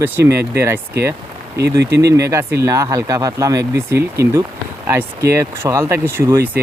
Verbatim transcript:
বেশি মেঘ দের আজকে এই দুই তিন দিন মেঘ আসিল না, হালকা পাতলা মেঘ দিছিল, কিন্তু আজকে সকাল থেকে শুরু হয়েছে